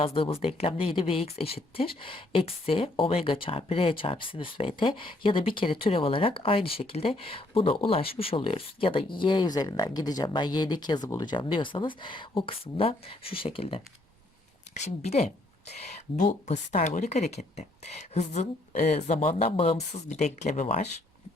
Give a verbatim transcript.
yazdığımız denklem neydi? Vx eşittir eksi omega çarpı r çarpı sinüs vt ya da bir kere türev alarak aynı şekilde buna ulaşmış oluyoruz. Ya da y üzerinden gideceğim, ben y'deki yazı bulacağım diyorsanız o kısımda şu şekilde. Şimdi bir de bu basit harmonik harekette hızın e, zamandan bağımsız bir denklemi var.